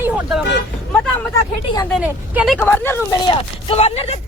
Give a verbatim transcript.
ਨਹੀਂ ਹੁਣ ਦਵਾਂਗੇ। ਮਤਾ ਮਤਾ ਖੇਡੀ ਜਾਂਦੇ ਨੇ, ਕਹਿੰਦੇ ਗਵਰਨਰ ਨੂੰ ਮਿਲਿਆ, ਗਵਰਨਰ ਦੇ